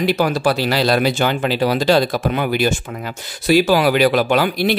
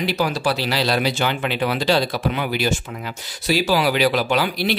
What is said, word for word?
கண்டிப்பாக வந்து பார்த்தீங்கன்னா எல்லாருமே ஜாயின் பண்ணிட்டு வந்துட்டு அதுக்கப்புறமா வீடியோஸ் பண்ணுங்கள். ஸோ இப்போ அவங்க வீடியோக்குள்ளே போகலாம். இன்றைக்கி